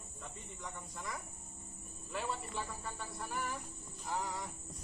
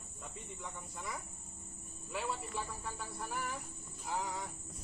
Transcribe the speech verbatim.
Tapi di belakang sana, lewat di belakang kandang sana, uh,